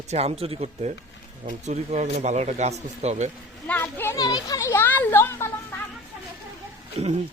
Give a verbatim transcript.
আচ্ছা, আম চুরি করতে, আম চুরি করার জন্য ভালো একটা গাছ খুঁজতে হবে।